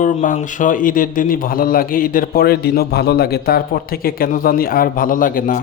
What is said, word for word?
গরুর মাংস ঈদের দিনই ভালো লাগে, ঈদের পরের দিনও ভালো লাগে, তারপর থেকে কেন জানি আর ভালো লাগে না।